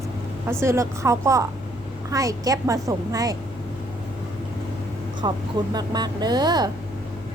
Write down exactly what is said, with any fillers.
พอซื้อแล้วเขาก็ให้แก๊ปมาส่งให้ขอบคุณมากๆเด้อ